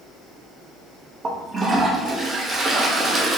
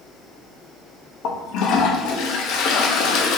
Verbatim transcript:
(no speech)